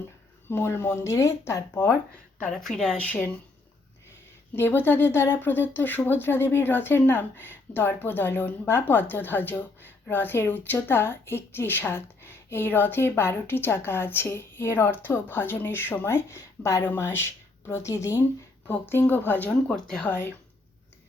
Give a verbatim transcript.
মূল মন্দিরে, তারপর তারা ফিরে আসেন। দেবতাদের দ্বারা প্রদত্ত সুভদ্রা দেবীর রথের নাম দর্পদলন বা পদ্মধ্বজ। রথের উচ্চতা একত্রিশ হাত। এই রথে বারোটি চাকা আছে। এর অর্থ ভজনের সময় বারো মাস প্রতিদিন ভক্তিঙ্গ ভজন করতে হয়।